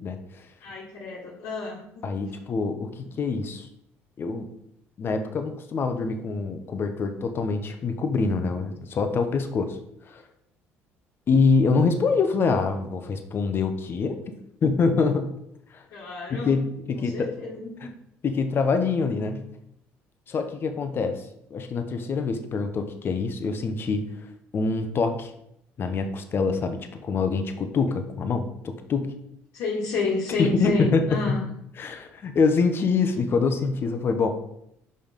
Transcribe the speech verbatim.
né. Ai, credo. Hã. Aí, tipo, o que que é isso? Eu, na época, eu não costumava dormir com o cobertor totalmente me cobrindo, né, só até o pescoço. E eu não respondi, eu falei: "Ah, vou responder o quê?" Claro, Fiquei com fiquei tra certeza. fiquei travadinho ali, né. Só que o que acontece? Eu acho que na terceira vez que perguntou o que que é isso, eu senti um toque na minha costela, sabe, tipo como alguém te cutuca com a mão, tuque-tuque. Sei, sei, sei, sei. Hã. Eu senti isso, e quando eu senti isso eu falei: "Bom".